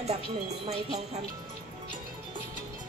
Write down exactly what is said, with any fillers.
อันดับหนึ่งไมค์ทองคำ